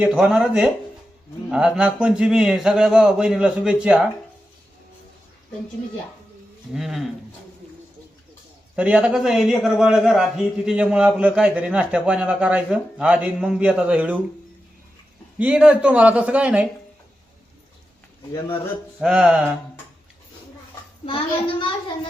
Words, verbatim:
होणारच आहे. आज नागपंचमी आहे, सगळ्या भावा बहिणीला शुभेच्छा. पंचमीच्या तरी आता कसं आहे, लेकर बाळ घरात ही ती, त्याच्यामुळे आपलं काहीतरी नाश्त्या पाण्याला करायचं आधी, मग बी आता हेळू येईन तुम्हाला तसं काय नाही येणारच. हा